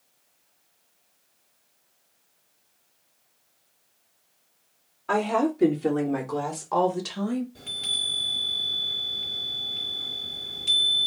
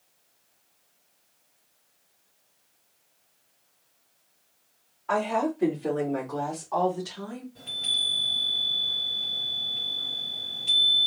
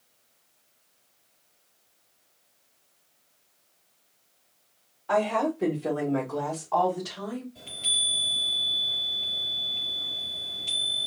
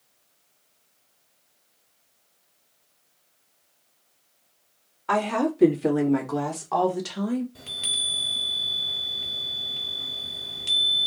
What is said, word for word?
I have been filling my glass all the time.